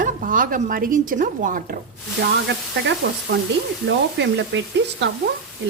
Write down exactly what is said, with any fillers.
బాగా మరిగించిన వాటర్ జాగ్రత్తగా పోసుకోండి. లో ఫ్లేమ్లో పెట్టి స్టవ్